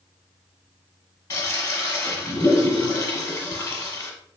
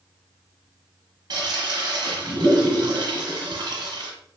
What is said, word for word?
(no speech)